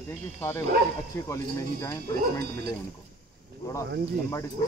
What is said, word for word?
देखिए सारे बच्चे अच्छे कॉलेज में ही जाएं, प्लेसमेंट मिले उनको। थोड़ा लंबा डिस्कशन